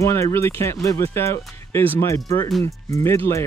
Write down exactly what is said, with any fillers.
One I really can't live without is my Burton mid layer.